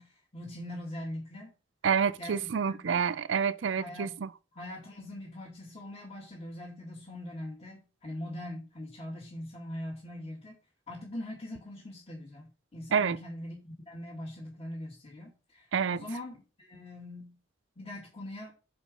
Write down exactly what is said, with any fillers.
Rutinler özellikle. Evet Gerçekten kesinlikle. Evet evet hayat kesin. hayatımızın bir parçası olmaya başladı. Özellikle de son dönemde hani modern, hani çağdaş insanın hayatına girdi. Artık bunu herkesin konuşması da güzel. İnsanların Evet kendileri ilgilenmeye başladıklarını gösteriyor. O evet. zaman e, bir dahaki konuya